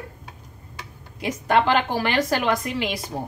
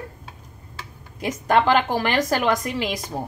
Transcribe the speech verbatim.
que está para comérselo a sí mismo.